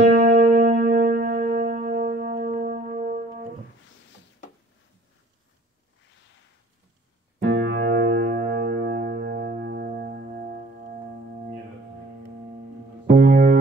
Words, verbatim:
(no speech)